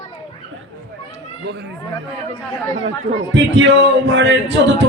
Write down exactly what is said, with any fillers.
তৃতীয় ওভারের চতুর্থ